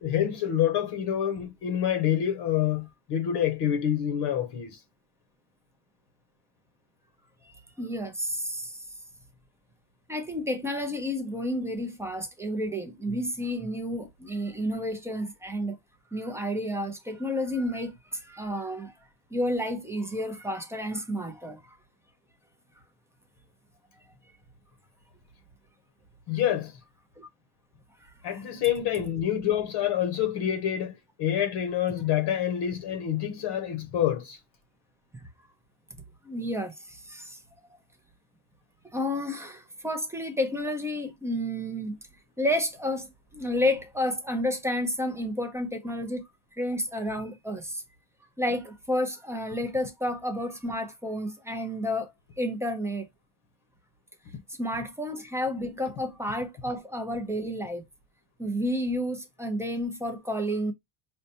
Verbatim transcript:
helps a lot of, you know in my daily uh, day-to-day activities in my office. Yes. I think technology is growing very fast every day. We see new uh, innovations and new ideas. Technology makes um, your life easier, faster, and smarter. Yes, at the same time, new jobs are also created. A I trainers, data analysts, and ethics are experts. Yes. Uh, Firstly, technology mm let us let us understand some important technology trends around us. Like first, uh, let us talk about smartphones and the internet. Smartphones have become a part of our daily life. We use uh, them for calling,